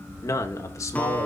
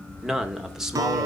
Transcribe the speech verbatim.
None of the smaller